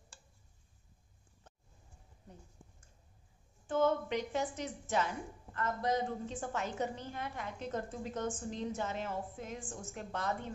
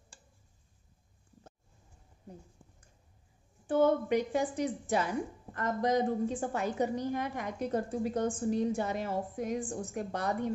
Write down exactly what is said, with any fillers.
तो breakfast is done. अब room की सफाई करनी है, ठहर के करती हूँ बिकॉज सुनील जा रहे हैं ऑफिस, उसके बाद ही